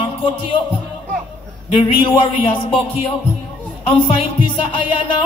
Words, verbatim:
and cut you up. The real warriors buck you up and find piece of iron now.